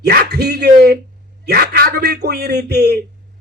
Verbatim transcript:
ಯಾಕೆ ಹೀಗೆ, ಯಾಕಾಗಬೇಕು ಈ ರೀತಿ?